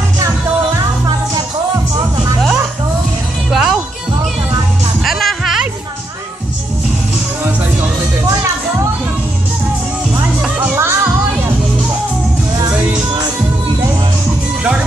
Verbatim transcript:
Qual? É na rádio? Olha a boca. Olha lá, olha.